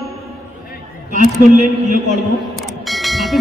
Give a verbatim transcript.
কাজ করলেন গৃহকর্ম